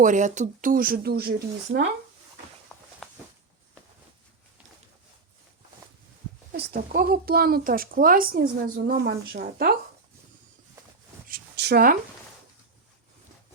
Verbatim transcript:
Категорія тут дуже-дуже різна. Ось такого плану теж класні, знизу на манжетах. Ще